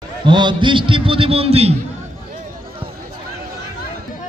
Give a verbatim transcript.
দৃষ্টি প্রতিবন্ধী